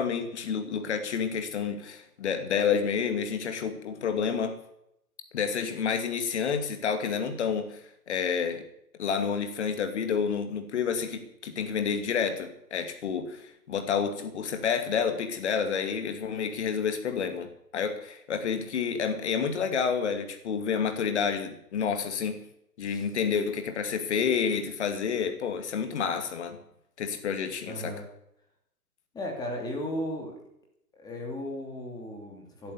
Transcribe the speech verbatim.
lucrativa em questão de, delas mesmo. A gente achou o problema dessas mais iniciantes e tal, que ainda não estão é, lá no OnlyFans da vida ou no, no Privacy, que, que tem que vender direto. É tipo, botar o, o C P F dela, o Pix delas, aí eles vão meio que resolver esse problema. Aí eu, eu acredito que é, é muito legal, velho, tipo, ver a maturidade nossa, assim, de entender o que é pra ser feito e fazer. Pô, isso é muito massa, mano, ter esse projetinho, uhum. saca? É, cara, eu... eu... Você falou